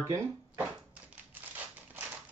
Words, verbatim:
working.